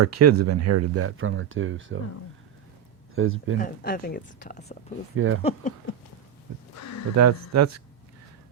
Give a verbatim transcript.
Our kids have inherited that from her too, so, oh. so it's been. I, I think it's a toss-up. Yeah, but, but that's that's